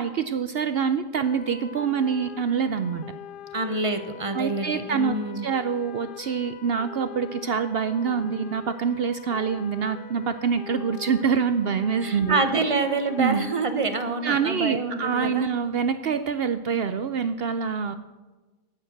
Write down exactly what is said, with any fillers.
పైకి చూసారు గానీ తనని దిగిపోమని అనలేదనమాట. అనలేదు. అయితే అదేలెండి. హ్మ్. తనొచ్చారు. వచ్చి నాకు అప్పటికి చాలా భయంగా ఉంది. నా పక్కన ప్లేస్ ఖాళీ ఉంది. నా నా పక్కన ఎక్కడ కూర్చుంటారో అని భయమేసింది. అదేలే. అదేలే. బా హ్మ్. అదే. అవును. ఆ కానీ భయం ఉంటది గదా! ఆయన వెనక్కైతే వెళ్ళిపోయారు. వెనకాల